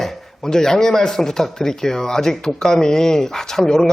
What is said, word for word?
먼저 양해 말씀 부탁드릴게요. 아직 독감이 아, 참 여름